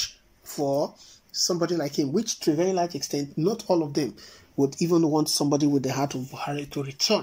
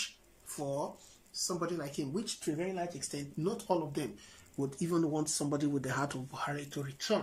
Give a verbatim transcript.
for somebody like him, which to a very large extent, not all of them would even want somebody with the heart of Buhari to return.